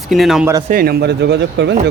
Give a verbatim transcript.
স্ক্রিনে নাম্বার আছে, এই নাম্বারে যোগাযোগ করবেন।